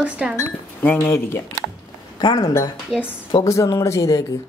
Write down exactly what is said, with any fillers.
നേങ്ങയിരിക്കാം കാണുന്നുണ്ടോ? ഫോക്കസ് ഒന്നും കൂടെ ചെയ്തേക്ക്.